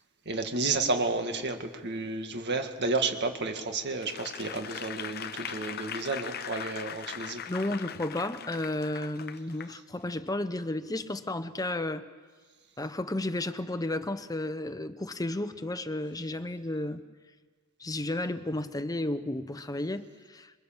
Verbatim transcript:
Et la Tunisie, ça semble en effet un peu plus ouvert. D'ailleurs, je sais pas, pour les Français, euh, je pense qu'il n'y a pas besoin de, du tout de, de visa, non, pour aller euh, en Tunisie. Non, je crois pas. Euh, non, je crois pas. J'ai pas envie de dire des bêtises. Je pense pas. En tout cas, euh, bah, quoi, comme j'y vais à chaque fois pour des vacances, euh, court séjour, tu vois, je j'ai jamais eu de, je suis jamais allée pour m'installer ou, ou pour travailler.